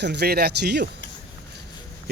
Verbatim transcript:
convey that to you.